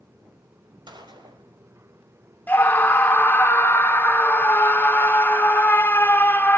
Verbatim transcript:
(no speech)